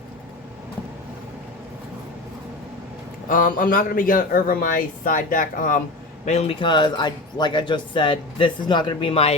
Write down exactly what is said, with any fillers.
Um, I'm not going to be going over my side deck, um, mainly because, I, like I just said, this is not going to be my